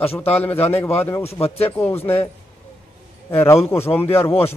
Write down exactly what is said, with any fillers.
अस्पताल में जाने के बाद में उस बच्चे को उसने राहुल को सौंप दिया और वो